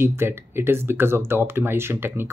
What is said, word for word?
achieve that, it is because of the optimization technique